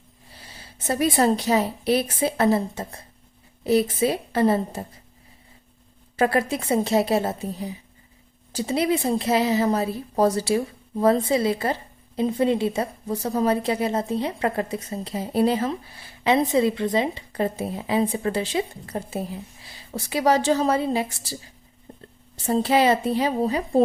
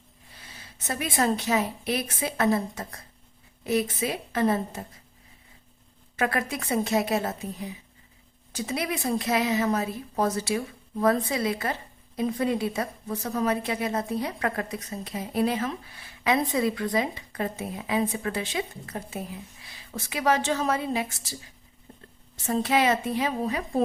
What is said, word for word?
सभी संख्याएं एक से अनंत तक एक से अनंत तक प्राकृतिक संख्याएं कहलाती हैं। जितनी भी संख्याएं हैं हमारी पॉजिटिव वन से लेकर इन्फिनिटी तक, वो सब हमारी क्या कहलाती हैं? प्राकृतिक संख्याएं। इन्हें हम n से रिप्रेजेंट करते हैं, n से प्रदर्शित करते हैं। उसके बाद जो हमारी नेक्स्ट संख्याएं आती हैं वो है पूर्ण